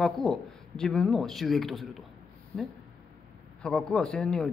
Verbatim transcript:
差額を自分の収益とすると、ね、差額はせんにんより